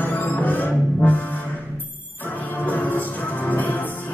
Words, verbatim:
(no speech)